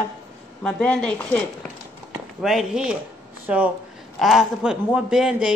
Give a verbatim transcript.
My Band-Aid kit right here. So I have to put more Band-Aid